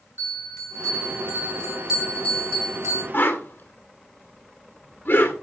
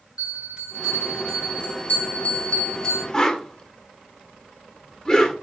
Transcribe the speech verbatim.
(no speech)